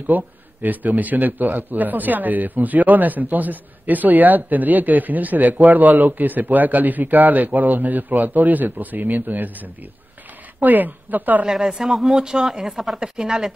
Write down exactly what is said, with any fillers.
este, omisión de, acto, acto, de funciones. Este, funciones, entonces eso ya tendría que definirse de acuerdo a lo que se pueda calificar, de acuerdo a los medios probatorios y el procedimiento en ese sentido. Muy bien, doctor, le agradecemos mucho en esta parte final.